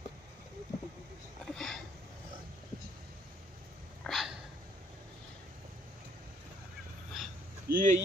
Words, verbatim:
E